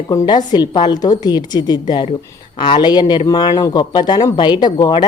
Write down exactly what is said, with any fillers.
లేకుండా శిల్పాలతో తీర్చిదిద్దారు. ఆలయ నిర్మాణం గొప్పతనం బయట గోడ